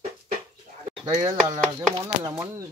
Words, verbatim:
Đây là, là cái món này là món